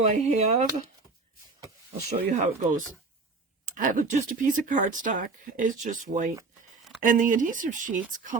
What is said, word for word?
I have, I'll show you how it goes. I have just a piece of cardstock. It's just white. And the adhesive sheets come